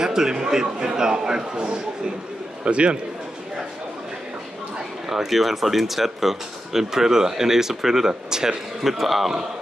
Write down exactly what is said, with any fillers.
You have to limit it with the alcohol thing. Hvad siger han? Og Geo han får lige en tat på en Predator, en Acer Predator tat midt på armen.